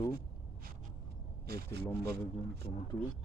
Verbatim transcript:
এতে লম্বা বেগুন, টমেটো।